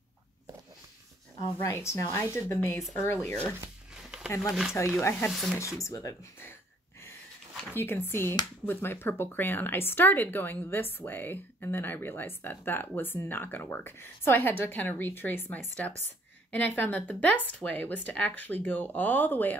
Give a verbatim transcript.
All right, now I did the maze earlier, and let me tell you, I had some issues with it. If you can see with my purple crayon, I started going this way, and then I realized that that was not going to work. So I had to kind of retrace my steps, and I found that the best way was to actually go all the way